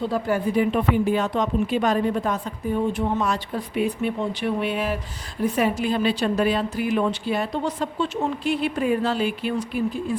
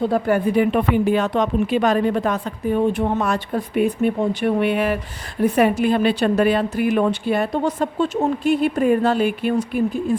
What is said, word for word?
तो the president of India, तो आप उनके बारे में बता सकते हो जो हम आजकल स्पेस में पहुंचे हुए हैं। रिसेंटली हमने चंद्रयान थ्री लॉन्च किया है, तो वो सब कुछ उनकी ही प्रेरणा लेके, उनकी उनकी